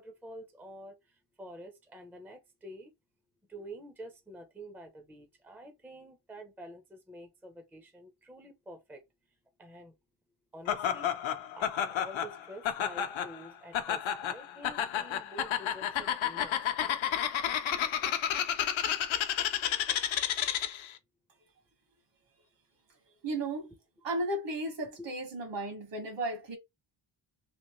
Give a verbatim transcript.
waterfalls or forest, and the next day doing just nothing by the beach. I think that balances makes a vacation truly perfect. And honestly, after all the stress life throws at us, I think we both deserve some peanuts. You know, another place that stays in my mind whenever I think